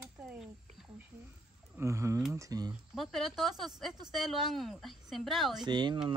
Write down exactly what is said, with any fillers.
Este de cuchillo. Uh-huh, sí. Vos, pero todos esos, esto ustedes lo han ay, sembrado. Sí, no, no.